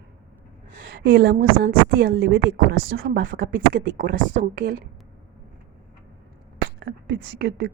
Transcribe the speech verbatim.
Ela moa zany tsy tia an'le hoe décoration fa mba afaka apetsika décoration kely. Apetsika décoration.